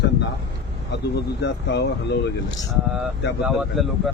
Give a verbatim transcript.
त्यांना आजूबाजूच्या तळावर हलवलं गेलं. त्याबद्दल गावातल्या लोकांना